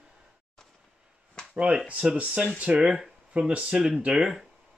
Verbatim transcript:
Right, so the center from the cylinder